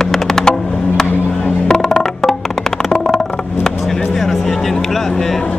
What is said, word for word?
En este ahora sí, aquí en Flash, eh,